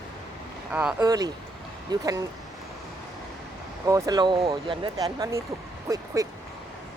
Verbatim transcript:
uh, early. You can go slow. You understand? Not need to quick, quick.